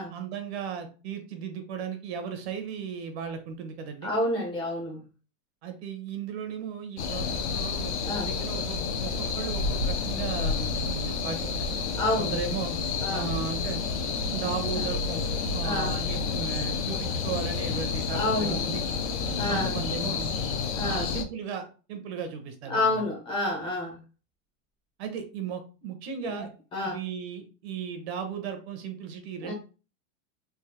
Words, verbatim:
అందంగా తీర్చిదిద్దుకోవడానికి ఎవరి శైలి వాళ్ళకుంటుంది కదండీ! అవునండి. అవును. అయితే ఇందులోనేమో ఈ ప్రాసెస్‌లో ఆ! నా దగ్గర ఒక్కొక్క ఒక్కొక్కళ్ళు ఒక్కొక్క రకంగా పాటిస్తారు. అవును. కొందరేమో ఆ! ఆహ్, అంటే డాబు, దర్పం ఆ! ఆహ్, అన్నీ ఆహ్, చూపించుకోవాలనేటువంటి అవును. తాపత్రయం ఉంది. ఆ! కొంతమందేమో ఆ! ఆహ్, సింపుల్‌గా, సింపుల్‌గా చూపిస్తారనమాట. అవును. ఆ! ఆ! అయితే ఈ మొ ముఖ్యంగా ఆ! ఇవి ఈ డాబు, దర్పం, సింప్లిసిటీ ఈ ఆ!